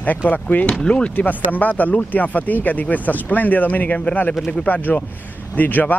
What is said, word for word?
Eccola qui, l'ultima strambata, l'ultima fatica di questa splendida domenica invernale per l'equipaggio di Giavà.